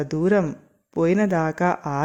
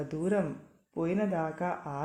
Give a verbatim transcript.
దూరం పోయినదాకా